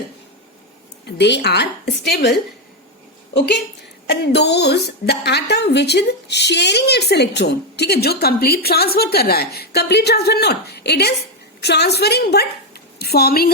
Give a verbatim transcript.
They are stable. Okay. And those, the atom which is sharing its electron, ठीक है, जो complete transfer कर रहा है, complete transfer not, it is transferring but forming